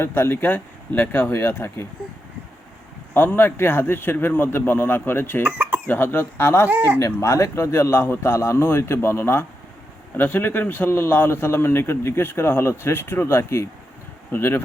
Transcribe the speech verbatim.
তালিকায় লেখা হইয়া থাকে। অন্য একটি হাদিস শরীফের মধ্যে বর্ণনা করেছে যে হযরত আনাস ইবনে মালিক রাদিয়াল্লাহু তাআলা আনহু হইতে বর্ণনা, রাসূল করিম সাল্লাল্লাহু আলাইহি সাল্লামের নিকট জিজ্ঞেস করা হলো, শ্রেষ্ঠ রোজা কি? হুজুর